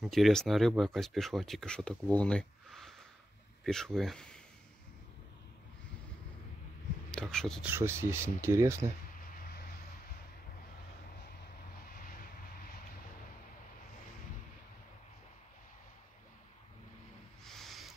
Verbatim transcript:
Інтересна риба якась пішла, тільки що так волни пішли. Так що тут щось є інтересне.